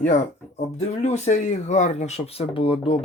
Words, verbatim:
Я обдивлюся їх гарно, щоб все було добре.